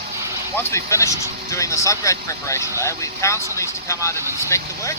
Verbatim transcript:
Once we've finished doing this upgrade preparation though, the council needs to come out and inspect the work.